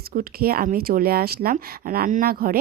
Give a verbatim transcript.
Biscuit খেয়ে আমি চলে আসলাম রান্নাঘরে।